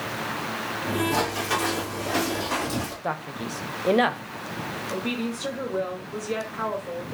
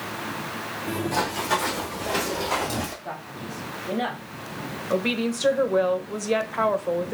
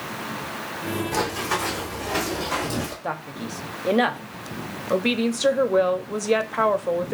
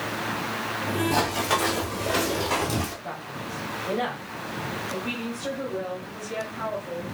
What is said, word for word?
Doctor East. Enough. Obedience to her will was yet powerful within